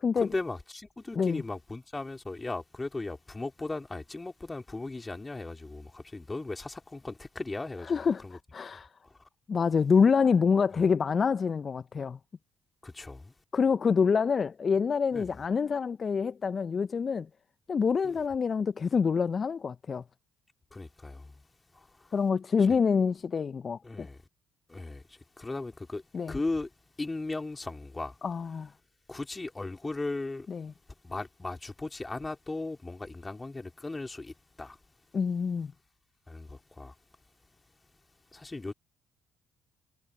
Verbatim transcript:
근데 근데 막 친구들끼리 네. 막 문자하면서 야 그래도 야 부먹보단 아니 찍먹보다는 부먹이지 않냐 해가지고 막 갑자기 너는 왜 사사건건 태클이야 해가지고 막 그런 것도 있고. 맞아요. 논란이 뭔가 되게 많아지는 것 같아요. 그쵸. 그리고 그 논란을 옛날에는 이제 네네. 아는 사람끼리 했다면 요즘은 그냥 모르는 음, 사람이랑도 계속 논란을 하는 것 같아요. 그러니까요. 그런 걸 이제 즐기는 시대인 것 같고. 예, 예, 이제 그러다 보니까 그, 네. 그 익명성과 아, 굳이 얼굴을 네. 마, 마주보지 않아도 뭔가 인간관계를 끊을 수 있다라는 음, 것과 사실 요